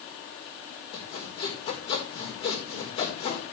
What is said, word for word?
(no speech)